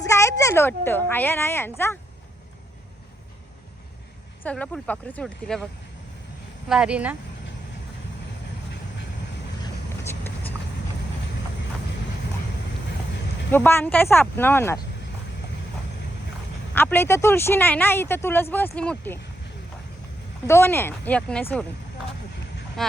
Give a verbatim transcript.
गायब झालं वाटतं. आया नाही यांचा सगळं फुलपाखरू सोडतील बघ. भारी ना. बाण काय साप ना होणार. आपल्या इथं तुळशी नाही ना, इथं तुळस बसली मोठी दोन आहे, एक नाही सोडून.